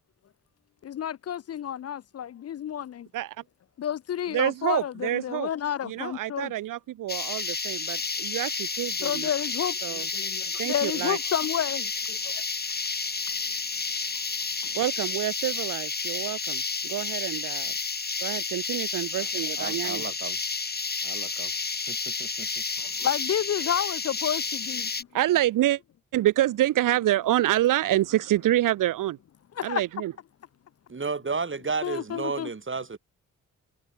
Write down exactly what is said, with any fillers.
It's not cursing on us like this morning. That, um, Those three or there's four hope. of them, There's they hope. went out of You know, I control. thought Anuak people were all the same, but you actually proved So them. there is hope. So thank There you, is Black. hope somewhere. Welcome. We're civilized. You're welcome. Go ahead and uh, go ahead. Continue conversing with Anyanya. Allah come. Allah come. Like this is how it's supposed to be. Allah it name because Dinka have their own Allah and sixty-three have their own. Allah it name. No, the only God is known in South Sudan.